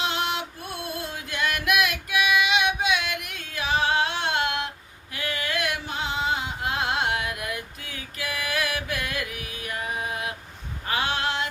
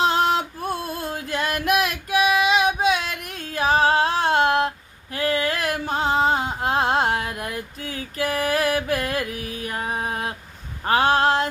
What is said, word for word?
पूजन के बेरिया हे माँ आरती के बेरिया।